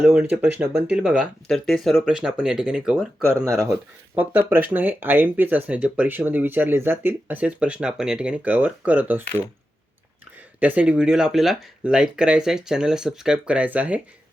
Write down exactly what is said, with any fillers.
गणिताचे प्रश्न बनतील बघा, तर ते सर्व प्रश्न आपण या ठिकाणी कव्हर करणार आहोत. फक्त प्रश्न हे आय एम पीच असणार, जे परीक्षेमध्ये विचारले जातील असेच प्रश्न आपण या ठिकाणी कव्हर करत असतो. त्यासाठी व्हिडिओला आपल्याला लाईक करायचं आहे, चॅनलला सबस्क्राईब करायचं आहे